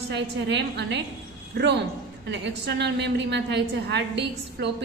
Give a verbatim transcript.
થાય છે રેમ અને રોમ, અને એક્સટર્નલ મેમરીમાં થાય છે હાર્ડ ડિસ્ક, ફ્લોપી